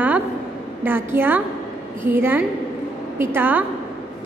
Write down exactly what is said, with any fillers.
सांप, डाकिया, हिरण, पिता,